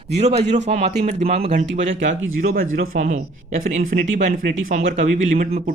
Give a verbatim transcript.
zero by zero form आते ही मेरे दिमाग में घंटी बजा क्या कि जीरो बाय जीरो फॉर्म हो या फिर इन्फिनिटी बाय इन्फिनिटी फॉर्म अगर कभी भी लिमिट में पुट